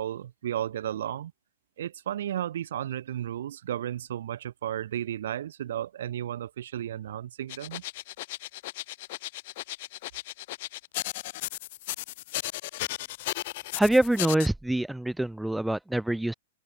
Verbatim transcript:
all we all get along. It's funny how these unwritten rules govern so much of our daily lives without anyone officially announcing them. Have you ever noticed the unwritten rule about never using